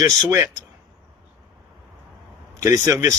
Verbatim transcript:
Je souhaite que les services